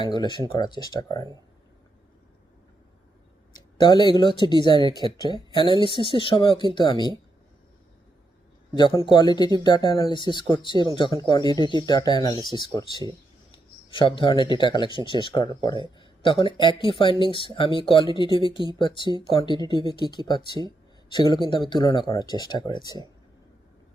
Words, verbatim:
অ্যাঙ্গুলেশন করার চেষ্টা করেন। তাহলে এগুলো হচ্ছে ডিজাইনের ক্ষেত্রে। অ্যানালিসিসের সময়ও কিন্তু আমি যখন কোয়ালিটেটিভ ডাটা অ্যানালিসিস করছি এবং যখন কোয়ান্টিটেটিভ ডাটা অ্যানালিসিস করছি, সব ধরনের ডেটা কালেকশন শেষ করার পরে, তখন একই ফাইন্ডিংস আমি কোয়ালিটেটিভে কী কী পাচ্ছি, কোয়ান্টিটেটিভে কী কী পাচ্ছি, সেগুলো কিন্তু আমি তুলনা করার চেষ্টা করেছি।